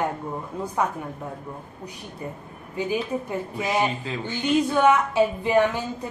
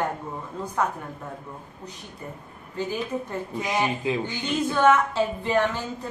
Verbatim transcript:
Non state in albergo, uscite, vedete perché l'isola è veramente